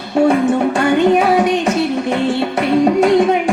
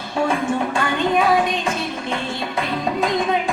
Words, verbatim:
ഒന്നും അറിയാതെ ചിരിതേ പെണ്ണിവൾ